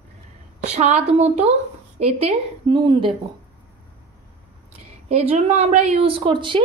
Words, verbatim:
স্বাদ মতো এতে নুন দেব। এর জন্য আমরা ইউজ করছি